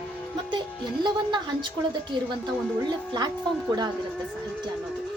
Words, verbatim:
ಮತ್ತೆ ಎಲ್ಲವನ್ನ ಹಂಚ್ಕೊಳ್ಳೋದಕ್ಕೆ ಇರುವಂತ ಒಂದು ಒಳ್ಳೆ ಪ್ಲಾಟ್ಫಾರ್ಮ್ ಕೂಡ ಆಗಿರುತ್ತೆ ಸಾಹಿತ್ಯ ಅನ್ನೋದು.